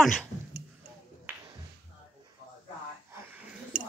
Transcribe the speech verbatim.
on.